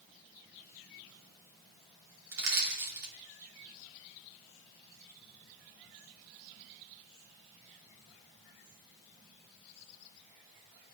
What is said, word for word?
(no speech)